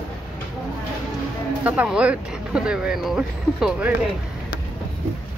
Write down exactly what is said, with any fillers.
Tätä mua yritti, mutta ei vei noin.